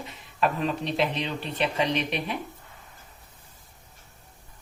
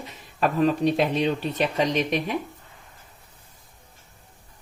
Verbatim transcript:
अब हम अपनी पहली रोटी चेक कर लेते हैं।